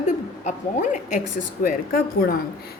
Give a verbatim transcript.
Upon x square का गुणांक।